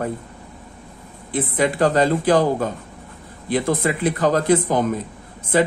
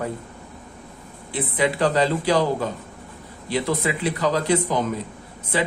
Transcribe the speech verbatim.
भाई इस सेट का वैल्यू क्या होगा? ये तो सेट लिखा हुआ किस फॉर्म में, सेट